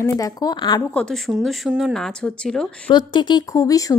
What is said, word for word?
এখানে দেখো আরো কত সুন্দর সুন্দর নাচ হচ্ছিল, প্রত্যেকেই খুবই সুন্দর।